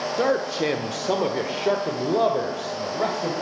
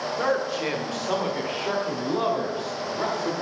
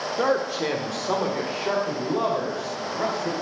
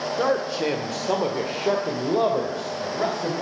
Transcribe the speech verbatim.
Start Tim Summerfish Shark and Lovers.